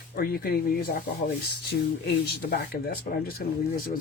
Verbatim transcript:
or you can even use alcohol to age the back of this, but I'm just going to leave this